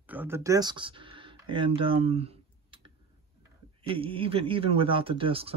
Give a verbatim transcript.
uh, the discs, and um, e even even without the discs,